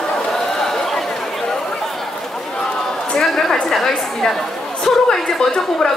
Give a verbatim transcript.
제가 그럼 같이 나가겠습니다. 서로가 이제 먼저 뽑으라고.